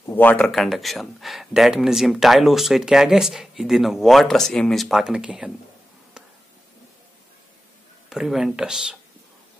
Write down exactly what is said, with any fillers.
water conduction. That means yim tilo sait kya gas idin waters em is pakne kihen. Prevent us